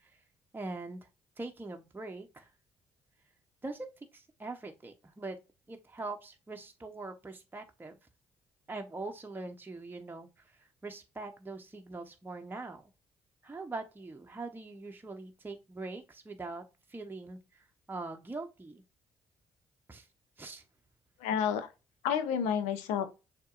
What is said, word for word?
And taking a break doesn't fix everything, but it helps restore perspective. I've also learned to, you know, respect those signals more now. How about you? How do you usually take breaks without feeling uh, guilty? Well, I remind myself